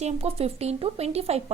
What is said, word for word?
हमको fifteen to twenty five